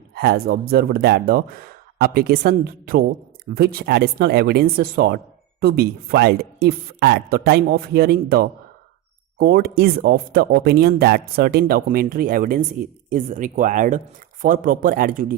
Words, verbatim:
has observed that the application through which additional evidence sought to be filed if at the time of hearing the court is of the opinion that certain documentary evidence is required for proper adjudication